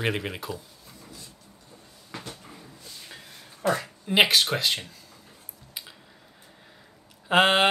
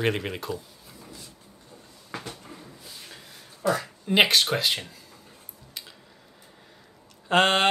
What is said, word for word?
Really, really cool. All right, next question. Uh,